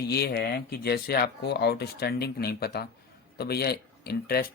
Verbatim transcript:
ये है कि जैसे आपको आउटस्टैंडिंग नहीं पता तो भैया इंटरेस्ट